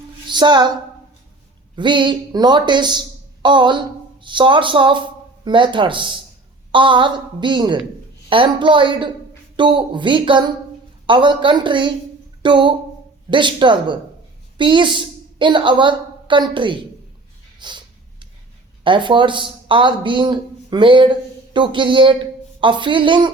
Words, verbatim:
Sir, we notice all sorts of methods are being employed to weaken our country, to disturb peace in our country. Efforts are being made to create a feeling